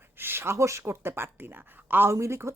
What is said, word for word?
সাহস করতে পারতি না, আওয়ামী লীগ